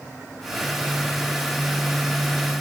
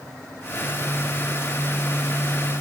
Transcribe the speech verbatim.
(no speech)